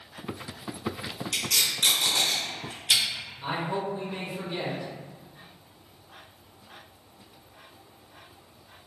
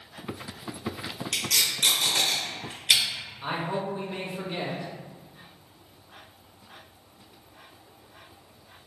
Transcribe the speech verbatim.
I hope we may forget